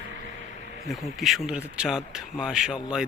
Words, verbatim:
দেখুন কি সুন্দর একটা চাঁদ, মাশাআল্লাহ।